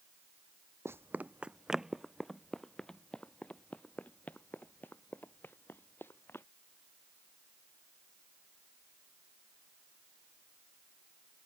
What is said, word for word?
(no speech)